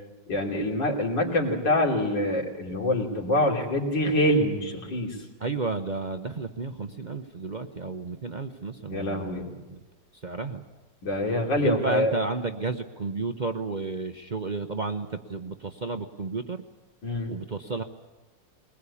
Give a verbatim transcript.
يعني الم- المكن بتاع ال- اللي هو الطباعة والحاجات دي غالي مش رخيص. ايوه، ده داخله في مية وخمسين الف دلوقتي او ميتين الف يا مثلا، لهوي، آه، سعرها. ده هي غالية غير بقى انت وخ... عندك جهاز الكمبيوتر والشغل، طبعا انت بت- بتوصلها بالكمبيوتر مم. وبتوصلها